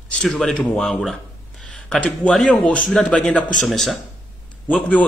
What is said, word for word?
sityo tubale tumuwangula kati gwali ngo osubira nti bagenda kusomesa wekubiwo